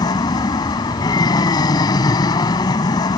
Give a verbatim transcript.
(no speech)